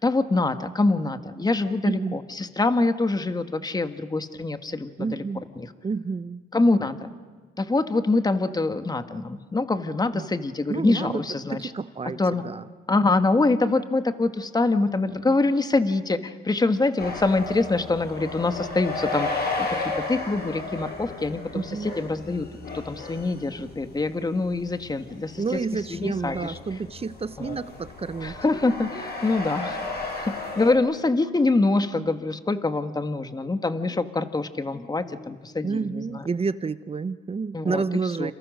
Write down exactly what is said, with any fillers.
Да вот надо, кому надо? Я живу Мгм. далеко. Сестра моя тоже живет вообще в другой стране, абсолютно далеко Мгм. от них. Мгм. Кому надо? Да вот, вот мы там вот, э, надо нам. Ну, говорю, надо М. садить. Я говорю, Ну, не надо, жалуйся, так так и значит. А то копайте, она, да. ага, она, ой, это вот мы так вот устали, мы там, это, говорю, не садите. Причем, знаете, вот самое интересное, что она говорит, у нас остаются там э, какие-то тыквы, буряки, морковки, они потом Мгм. соседям раздают, кто там свиней держит. Это. Я говорю, ну и зачем ты для Ну и соседских свиней зачем, да, садишь? чтобы чьих-то Вот. свинок подкормить? Ну да. Говорю, ну садите немножко, говорю, сколько вам там нужно? Ну там мешок картошки вам хватит, там посадили, не Мгм. знаю. И две тыквы, м, на Вот, и все. размножение.